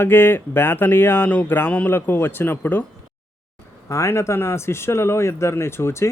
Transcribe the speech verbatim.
అలాగే బేతనియా అను గ్రామములకు వచ్చినప్పుడు ఆయన తన శిష్యులలో ఇద్దరిని చూచి